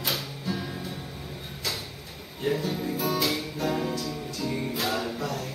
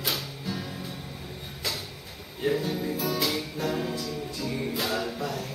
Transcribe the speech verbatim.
ยังมีอีกหลายที่ที่อ่านไป